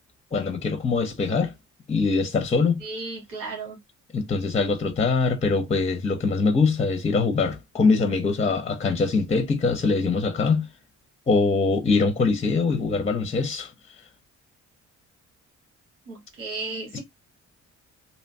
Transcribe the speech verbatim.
cuando me quiero como despejar y estar solo. Sí, claro. Entonces salgo a trotar, pero pues lo que más me gusta es ir a jugar con mis amigos a, a canchas sintéticas, se le decimos acá, o ir a un coliseo y jugar baloncesto. Ok, sí,